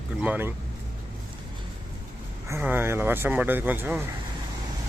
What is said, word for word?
Good morning. ఇలా వర్షం పడ్డది కొంచెం